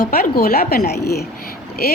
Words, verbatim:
पर गोला बनाइए।